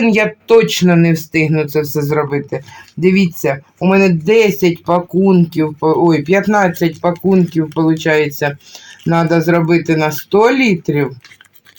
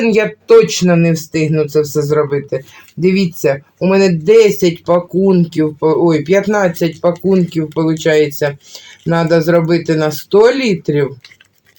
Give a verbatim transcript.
Я точно не встигну це все зробити. Дивіться, у мене десять пакунків, ой, п'ятнадцять пакунків, виходить, треба зробити на сто літрів.